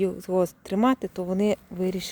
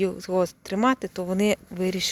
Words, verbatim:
його тримати, то вони вирішили